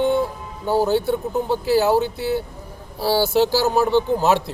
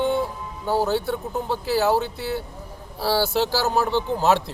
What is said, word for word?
ನಾವು ರೈತರ ಕುಟುಂಬಕ್ಕೆ ಯಾವ ರೀತಿ ಸಹಕಾರ ಮಾಡಬೇಕು ಮಾಡ್ತೀವಿ.